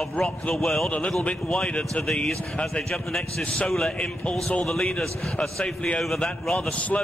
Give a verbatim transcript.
of Rock the World, a little bit wider to these as they jump. The next is Solar Impulse. All the leaders are safely over that, rather slow.